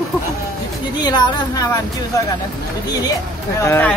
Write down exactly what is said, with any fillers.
ที่นี่เราเรื่องห้าวันชื่อซอยกันนะที่นี่ให้เราจ่าย